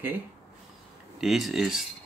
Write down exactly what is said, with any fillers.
Okay, this is